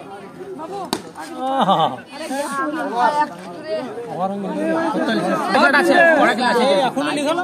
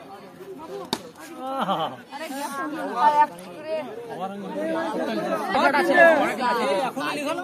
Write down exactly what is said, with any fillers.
আমার